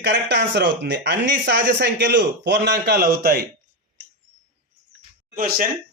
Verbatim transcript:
Correct answer అవుతుంది. అన్ని సహజ సంఖ్యలు పూర్ణాంకాలు అవుతాయి. క్వశ్చన్,